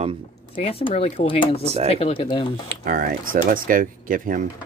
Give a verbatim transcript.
Um, so he has some really cool hands. Let's so, take a look at them. All right, so let's go give him